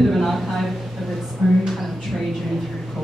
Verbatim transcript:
Bit of an archive of its own kind of trade journey through